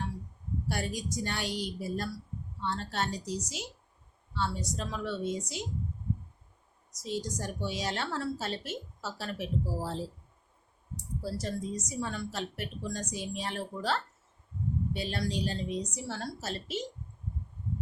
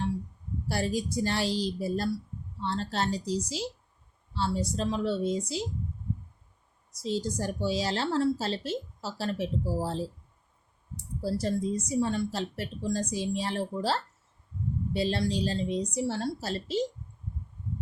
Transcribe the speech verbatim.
కరిగించిన ఈ బెల్లం పానకాన్ని తీసి ఆ మిశ్రమంలో వేసి స్వీట్ సరిపోయేలా మనం కలిపి పక్కన పెట్టుకోవాలి. కొంచెం తీసి మనం కలిపి పెట్టుకున్న సేమియాలో కూడా బెల్లం నీళ్ళని వేసి మనం కలిపి